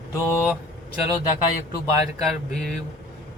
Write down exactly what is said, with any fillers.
তো চলো দেখাই একটু বাইরেকার ভিউ।